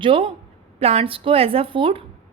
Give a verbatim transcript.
जो प्लांट्स को as a food